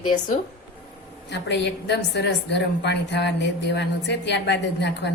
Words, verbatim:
દેશું આપણે એકદમ સરસ ગરમ પાણી થવા દેવાનું છે, ત્યારબાદ જ નાખવાનું